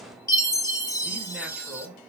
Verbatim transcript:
These natural